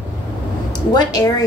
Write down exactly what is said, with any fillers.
What area